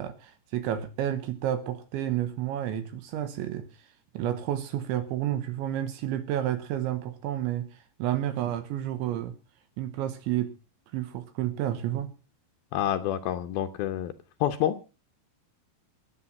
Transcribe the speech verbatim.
C'est car elle qui t'a porté neuf mois et tout ça, c'est, elle a trop souffert pour nous, tu vois, même si le père est très important, mais la mère a toujours euh, une place qui est plus forte que le père, tu vois. Ah, d'accord. Donc, euh, franchement,